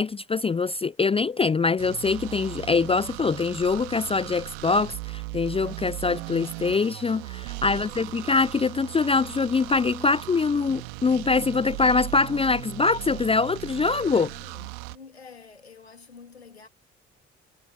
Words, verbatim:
que, tipo assim, você... Eu nem entendo, mas eu sei que tem... É igual você falou, tem jogo que é só de Xbox, tem jogo que é só de PlayStation. Aí você fica, ah, queria tanto jogar outro joguinho, paguei quatro mil no, no P S e vou ter que pagar mais quatro mil no Xbox se eu quiser outro jogo? É, eu acho muito legal.